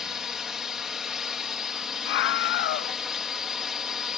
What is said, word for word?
(no speech)